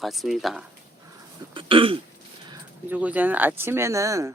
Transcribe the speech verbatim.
같습니다. 그리고 이제는 아침에는